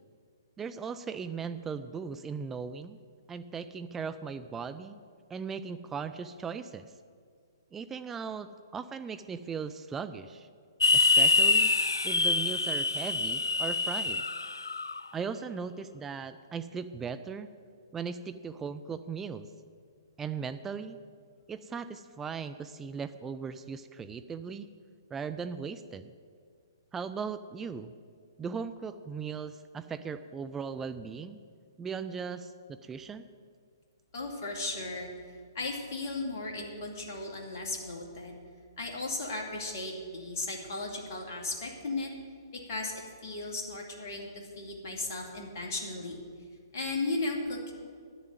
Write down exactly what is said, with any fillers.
There's also a mental boost in knowing I'm taking care of my body and making conscious choices. Eating out often makes me feel sluggish, especially if the meals are heavy or fried. I also notice that I sleep better when I stick to home cooked meals. And mentally, it's satisfying to see leftovers used creatively rather than wasted. How about you? Do home cooked meals affect your overall well being beyond just nutrition? Oh, for sure. I feel more in control and less bloated. I also appreciate the psychological aspect in it because it feels nurturing to feed myself intentionally. And you know, cooking